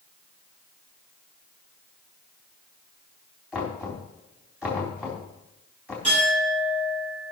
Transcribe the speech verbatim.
(no speech)